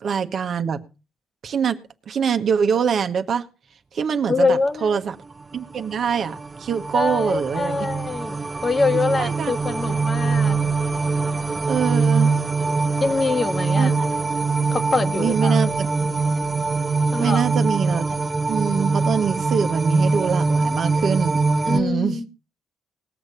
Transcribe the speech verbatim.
รายการแบบพี่นัทพี่แนทโยโย่แลนด์ด้วยปะที่มันเหมือนจะแบบโยโย่โทรแลนด์ศัพท์เล่นเกมได้อ่ะคิวโก้ใช่หรืออะไรใช่อย่างเงี้ยโอ้ยโยโย่แลนด์คือรายการสนุกมากเออยังมีอยู่ไหมอ่ะเขาเปิดอยู่หนี่รือเปล่าไม่น่าจะอ๋อเหรไม่อน่าจะมีแล้วอืมเพราะตอนนี้สื่อมันมีให้ดูหลากหลายมากขึ้น อือืมม